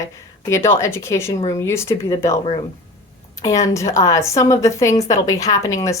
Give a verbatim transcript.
The adult education room used to be the bell room. And uh, some of the things that'll be happening this